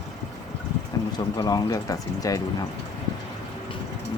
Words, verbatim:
ท่านผู้ชมก็ลองเลือกตัดสินใจดูนะครับ